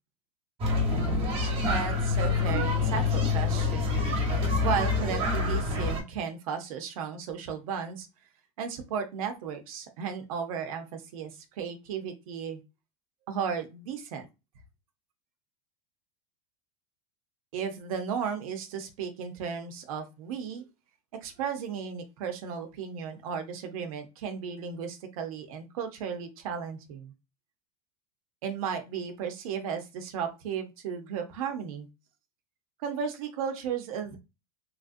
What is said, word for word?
That's a very insightful question. While collectivism can foster strong social bonds and support networks, an overemphasis creativity or dissent. If the norm is to speak in terms of we, expressing a unique personal opinion or disagreement can be linguistically and culturally challenging. It might be perceived as disruptive to group harmony. Conversely, cultures